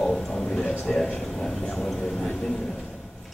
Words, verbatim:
Oh, okay, that's the action plan.